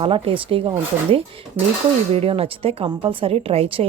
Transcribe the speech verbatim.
చాలా టేస్టీగా ఉంటుంది. మీకు ఈ వీడియో నచ్చితే కంపల్సరీ ట్రై చేయండి.